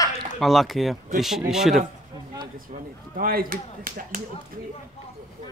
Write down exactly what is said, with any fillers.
Unlucky, yeah. He, sh he should have. Guys, with just that little bit.